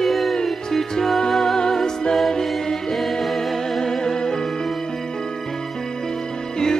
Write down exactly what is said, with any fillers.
you to just let it end. You